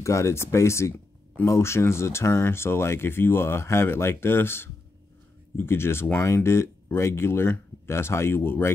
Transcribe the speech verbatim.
got its basic motions to turn. So like if you uh have it like this, you could just wind it regular. That's how you would regular